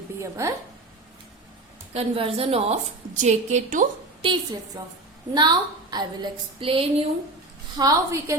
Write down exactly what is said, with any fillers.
be our conversion of J K to T flip-flop. Now I will explain you how we can